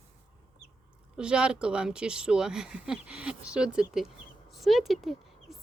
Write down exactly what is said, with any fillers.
Жарко вам чи що? Що це ти? Що це ти?